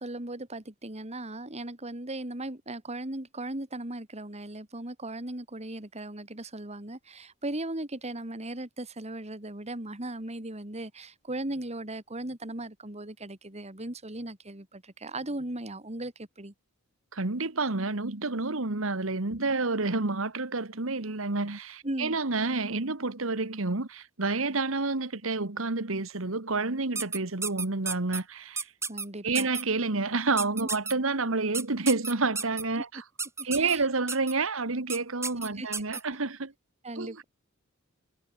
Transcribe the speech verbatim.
சொல்லும்போது பார்த்துக்கிட்டிங்கன்னா, எனக்கு வந்து இந்த மாரி அ குழந்தைங்க குழந்தைத்தனமா இருக்கிறவங்க, இல்ல எப்பவுமே குழந்தைங்க கூடயே இருக்கிறவங்க கிட்ட சொல்லுவாங்க. பெரியவங்க கிட்ட நம்ம நேரத்த செலவிடுறத விட மன அமைதி வந்து குழந்தைங்களோட குழந்தைத்தனமா இருக்கும்போது கிடைக்குது அப்படின்னு சொல்லி நான் கேள்விப்பட்டுருக்கேன். அது உண்மையா? உங்களுக்கு எப்படி? கண்டிப்பாங்க. நூற்றுக்கு நூறு உண்ம. அதுல எந்த ஒரு மாற்று கருத்துமே இல்லங்க. ம். ஏன்னாங்க, என்ன பொறுத்தவரைக்கும் வயதானவங்க கிட்ட உட்கார்ந்து பேசுறதும், குழந்தைங்கிட்ட பேசுறதும் ஒண்ணுதாங்க. கண்டிப்பா. ஏன்னா கேளுங்க, அவங்க மட்டும் தான் நம்மள எதிர்த்து பேச மாட்டாங்க. "ஏன் இத சொல்றீங்க?" அப்படின்னு கேட்கவும் மாட்டாங்க. கண்டிப்பா.